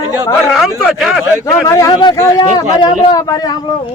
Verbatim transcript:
રામ તો ક્યાં છે? મારી આંબળો મારી આંબળો મારી આંબળો